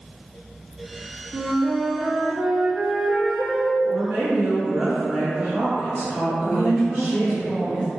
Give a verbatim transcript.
Or maybe you'll rough it the hobbits caught on the ship.